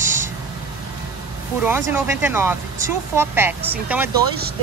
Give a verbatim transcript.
por onze reais e noventa e nove centavos. Two four packs. Então é dois